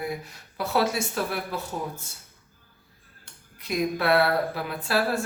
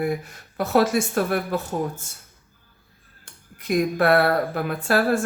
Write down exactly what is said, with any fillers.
פחות להסתובב בחוץ. כי במצב הזה